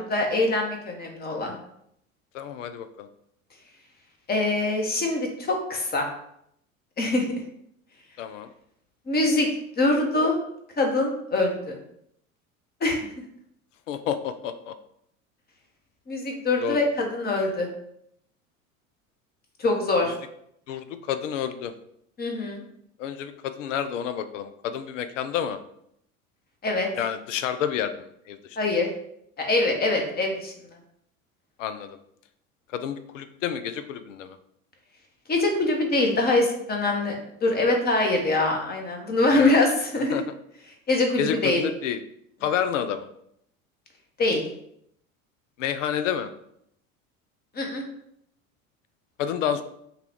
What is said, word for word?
Burada eğlenmek önemli olan. Tamam, hadi bakalım. Eee, şimdi çok kısa. Tamam. Müzik durdu, kadın öldü. Müzik durdu Zor. ve kadın öldü. Çok zor. Müzik durdu, kadın öldü. Hı hı. Önce bir kadın nerede ona bakalım. Kadın bir mekânda mı? Evet. Yani dışarıda bir yerde mi? Ev dışında. Hayır. Ya, ev evet, ev dışında. Anladım. Kadın bir kulüpte mi? Gece kulübünde mi? Gece kulübü değil, daha eski dönemde. Dur, evet, hayır ya. Aynen. Bunu ben biraz Gece kulübü Gece değil. kulübünde değil. Tavernada mı? Değil. Meyhanede mi? I ıh. Kadın dans